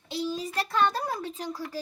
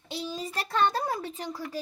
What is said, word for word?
Elinizde kaldı mı bütün kurdele?